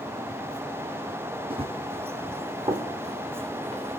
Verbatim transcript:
(no speech)